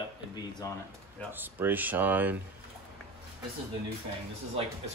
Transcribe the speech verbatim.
It beads on it. Yeah. Spray shine. This is the new thing. This is like